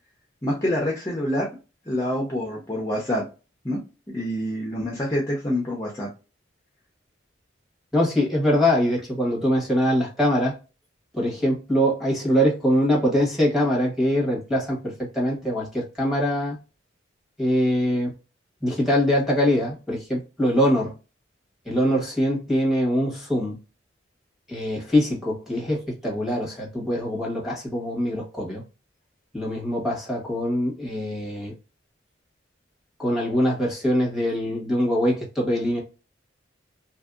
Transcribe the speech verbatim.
Más que la red celular, la hago por por WhatsApp, ¿no? Y los mensajes de texto también por WhatsApp. No, sí, es verdad. Y de hecho, cuando tú mencionabas las cámaras, por ejemplo, hay celulares con una potencia de cámara que reemplazan perfectamente a cualquier cámara eh, digital de alta calidad. Por ejemplo, el Honor. El Honor cien tiene un zoom eh, físico que es espectacular. O sea, tú puedes ocuparlo casi como un microscopio. Lo mismo pasa con, eh, con algunas versiones del- de un Huawei que es tope de línea